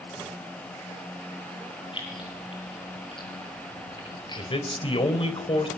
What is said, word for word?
If it's the only course